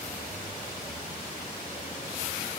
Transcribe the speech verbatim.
(no speech)